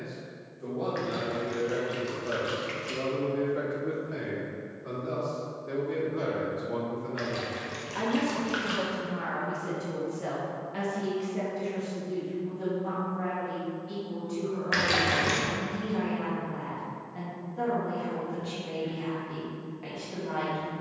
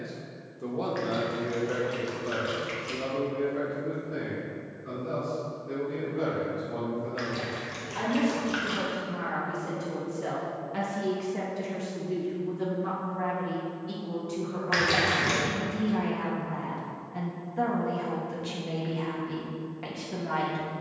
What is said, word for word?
The one that will be effective with pain, the other will be effective with pain, and thus they will be at variance one with another. I must speak to her tomorrow, he said to himself, as he accepted her salute with a mock gravity equal to her own. Indeed, I am glad, and thoroughly hope that she may be happy. I exclaimed.